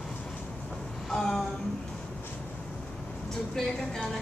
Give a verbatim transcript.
um, to play Kakana